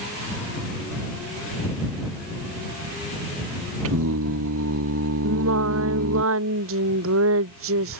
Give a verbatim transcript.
My London Bridge is